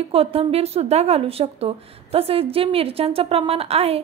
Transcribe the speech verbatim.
कोथिंबीर सुद्धा घालू शकतो। तसेच जे मिरच्यांचं प्रमाण आहे